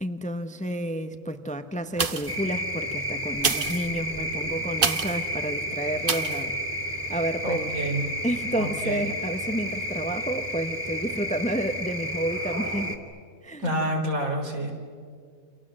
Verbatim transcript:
Entonces, pues toda clase de películas, porque hasta con los niños me pongo con eso, ¿sabes? Para distraerlos a, a ver Ok, pelis. ok. Entonces, a veces mientras trabajo, pues estoy disfrutando de, de mi hobby también. Claro, claro, sí.